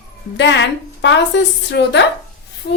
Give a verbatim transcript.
then passes through the